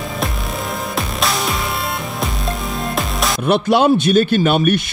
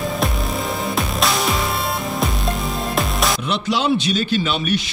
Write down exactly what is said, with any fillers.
रतलाम जिले की नामली